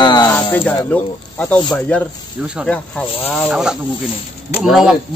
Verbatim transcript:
Tapi jaluk atau bayar kaya halal. Aku tak tunggu gini. Bu menawa